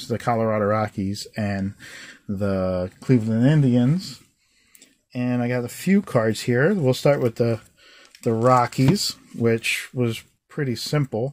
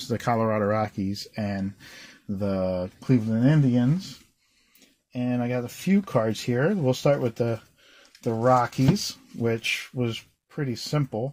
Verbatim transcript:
the Colorado Rockies and the Cleveland Indians. And I got a few cards here. We'll start with the the Rockies, which was pretty simple.